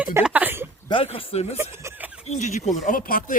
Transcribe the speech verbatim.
bel kaslarınız incecik olur ama parkta